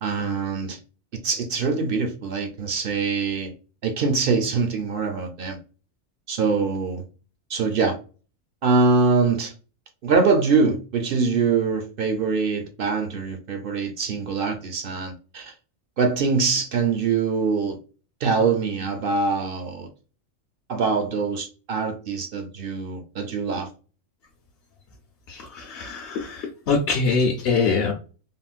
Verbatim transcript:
and it's it's really beautiful. I can say I can say something more about them. So so yeah. And what about you? Which is your favorite band or your favorite single artist? And what things can you tell me about about those artists that you that you love? Okay.